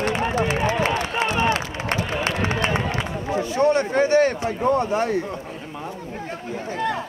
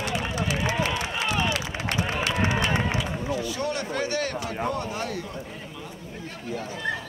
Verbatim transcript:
Sciole Fede, fai gol, dai!